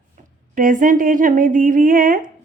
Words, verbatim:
present as हमें दी हुई है